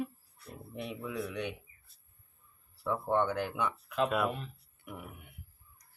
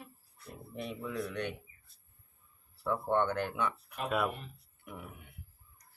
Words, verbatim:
นี่บ่เหลือเลยสอคอก็ได้เนาะครับผมอืม